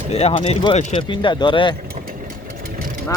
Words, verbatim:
এখন এই বয়সে পিন্ডা ধরে